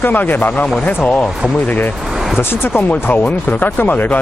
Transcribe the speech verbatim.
깔끔하게 마감을 해서 건물이 되게 그래서 신축 건물 다운 그런 깔끔한 외관